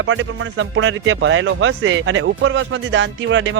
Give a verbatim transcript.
સપાટી પ્રમાણે સંપૂર્ણ રીતે ભરાયેલો હશે અને ઉપરવાસમાંથી દાંતીવાડા ડેમ